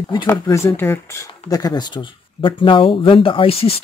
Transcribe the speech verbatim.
which were present at the capacitor. But now when the I C